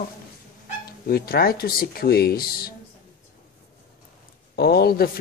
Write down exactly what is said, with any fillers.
we try to squeeze all the